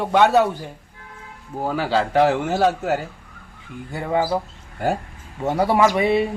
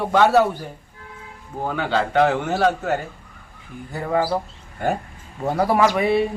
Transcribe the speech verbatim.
બહાર જવું છે બોના ગાડતા એવું નહીં લાગતું અરે શી કરવા તો હે બોના તો માર ભાઈ